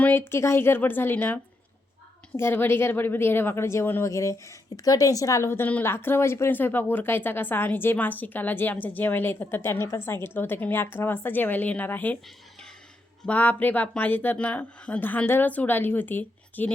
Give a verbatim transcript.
त्यामुळे इतकी काही गडबड झाली ना, गडबडी गडबडीमध्ये येडेवाकडं जेवण वगैरे इतकं टेन्शन आलं होतं ना. मला अकरा वाजेपर्यंत स्वयंपाक उरकायचा कसा. आणि जे मासिकाला जे आमच्या जेवायला येतात तर त्यांनी पण सांगितलं होतं की मी अकरा वाजता जेवायला येणार आहे. बाप रे बाप, माझी तर ना धांदळच उडाली होती की